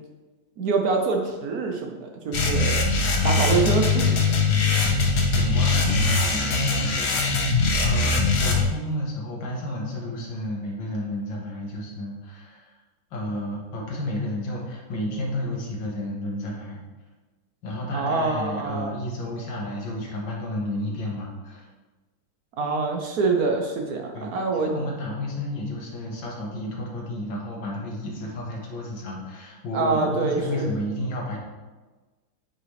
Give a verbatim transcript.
要不要做值日什么的，就是打扫卫生。初中的时候，班上的制度是每个人轮着来，就是，呃呃，不是每个人，就每天都有几个人轮着来，然后大概呃一啊周下来就全班都能轮一遍吧。啊，是的，是这样对，啊，我其实我们打卫生也就是扫扫地、拖拖地，然后把那个椅子放在桌子上。我我啊，对，我不理解为什么是。一定要摆